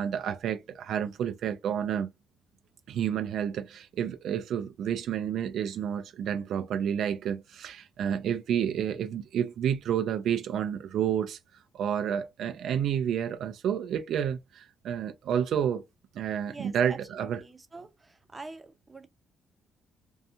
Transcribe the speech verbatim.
the effect harmful effect on uh, human health if if waste management is not done properly. Like uh, if we uh, if if we throw the waste on roads or uh, anywhere, uh, so it uh, uh, also uh, Yes, dirt our. absolutely. So I would